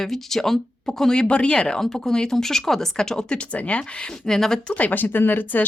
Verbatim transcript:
Widzicie, on pokonuje barierę, on pokonuje tą przeszkodę, skacze o tyczce, nie? Nawet tutaj właśnie ten rycerz